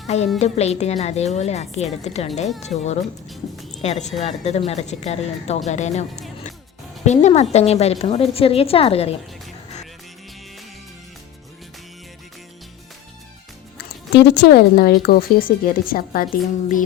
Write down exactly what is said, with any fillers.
ആ എൻ്റെ പ്ലേറ്റ് ഞാൻ അതേപോലെ ആക്കി എടുത്തിട്ടുണ്ട്. ചോറും ഇറച്ചി വറുത്തതും ഇറച്ചിക്കറിയും തോരനും പിന്നെ മത്തങ്ങയും പരിപ്പും കൂടെ ഒരു ചെറിയ ചാറ് കറിയും. തിരിച്ചു വരുന്ന വഴി കോഫി ഹൗസിൽ കയറി ചപ്പാത്തിയും ബീഫ്